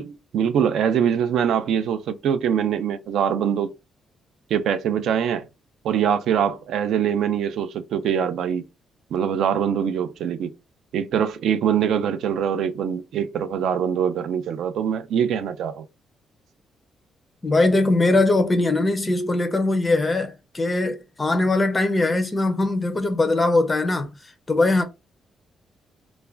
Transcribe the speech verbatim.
बिल्कुल as a businessman आप ये सोच सकते हो कि मैंने मैं हजार बंदों के पैसे बचाए हैं। और या फिर आप एज ए लेमैन ये सोच सकते हो कि यार भाई मतलब हजार बंदों की जॉब चलेगी। एक तरफ एक बंदे का घर चल रहा है और एक बंद एक तरफ हजार बंदों का घर नहीं चल रहा, तो मैं ये कहना चाह रहा हूँ। भाई देखो, मेरा जो ओपिनियन है ना इस चीज को लेकर वो ये है कि आने वाला टाइम ये है, इसमें हम देखो जो बदलाव होता है ना, तो भाई